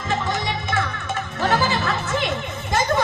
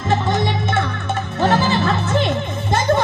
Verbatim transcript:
পারলেন না, মনে মনে ভাবছে